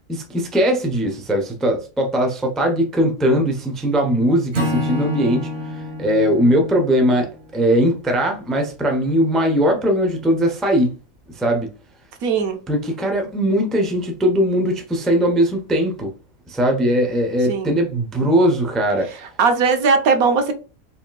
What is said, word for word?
es- esquece disso, sabe? Você tá- só tá, só tá ali cantando e sentindo a música, sentindo o ambiente. É, o meu problema é entrar, mas pra mim o maior problema de todos é sair, sabe? Sim, Porque, cara, é muita gente, todo mundo, tipo, saindo ao mesmo tempo, sabe? É, é, é sim. tenebroso, cara. Às vezes é até bom você